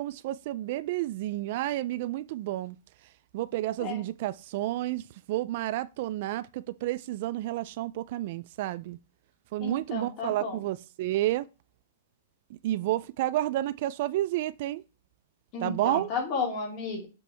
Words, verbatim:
como se fosse seu bebezinho. Ai, amiga, muito bom. Vou pegar essas É, indicações, vou maratonar, porque eu tô precisando relaxar um pouco a mente, sabe? Foi muito bom então tá falar com bom. você e vou ficar aguardando aqui a sua visita, hein? Tá Então bom? tá bom, amigo.